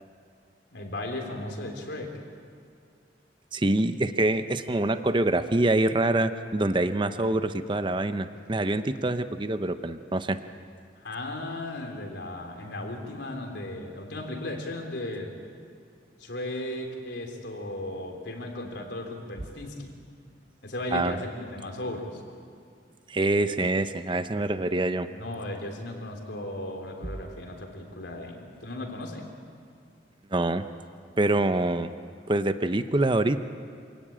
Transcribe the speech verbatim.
El baile famoso de Shrek. Sí, es que es como una coreografía ahí rara donde hay más ogros y toda la vaina. Me salió en TikTok hace poquito, pero, pero no sé. Ah, de la, en la última, donde, la última película de Shrek, donde Shrek esto, firma el contrato de Rumpelstiltskin. Ese baile que hace Ah, con los demás ogros. ese, ese, a ese me refería yo. No, eh, yo sí no conozco una coreografía en otra película de... ¿Tú no la conoces? No, pero pues de película ahorita.